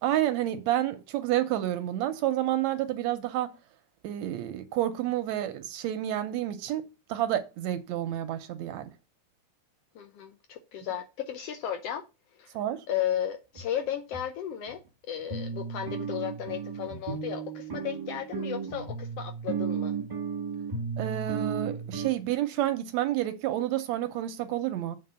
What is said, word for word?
Aynen, hani ben çok zevk alıyorum bundan. Son zamanlarda da biraz daha e, korkumu ve şeyimi yendiğim için daha da zevkli olmaya başladı yani. Hı hı, çok güzel. Peki bir şey soracağım. Sor. Ee, şeye denk geldin mi? Ee, bu pandemide uzaktan eğitim falan oldu ya. O kısma denk geldin mi yoksa o kısmı atladın mı? Ee, şey benim şu an gitmem gerekiyor. Onu da sonra konuşsak olur mu?